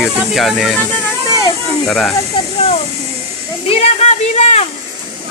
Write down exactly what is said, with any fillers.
YouTube channel. Tara. Bilang ka, bilang!